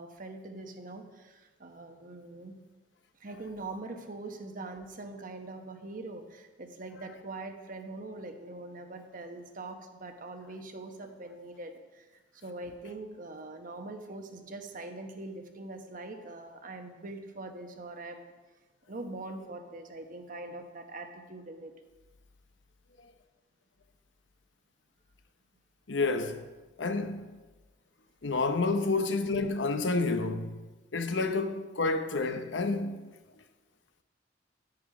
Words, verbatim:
felt this, you know. Um, I think Norman Force is the unsung kind of a hero. It's like that quiet friend who know, like, you know, never tells, talks, but always shows up when needed. So I think uh, normal force is just silently lifting us like uh, I'm built for this or I'm, you know, born for this. I think kind of that attitude in it. Yes, and normal force is like unsung hero. It's like a quiet friend, and